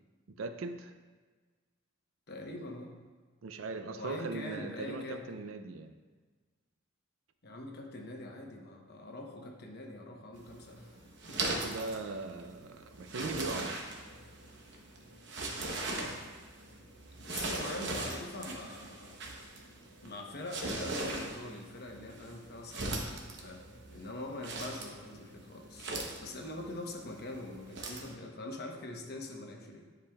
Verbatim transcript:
متأكد؟ تقريبا اه. مش عارف، اصل هو وايا كان كان ايا تقريبا كابتن كان النادي يعني. يا عم كابتن نادي عادي، ما اراوخو كابتن نادي، اراوخو عنده كام سنه؟ ده محتاجين يديروا. مع فرق الفرق اللي هي فاهم فيها صعب، انما هو ما ينفعش حاجه زي كده خالص. بس قبل ما كده امسك مكانه، انا مش عارف كريستنسن ما لعبش ليه.